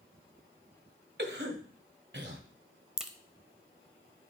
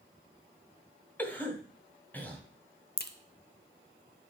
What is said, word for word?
(no speech)